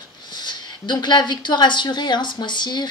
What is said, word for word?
Donc là, victoire assurée hein, ce mois-ci.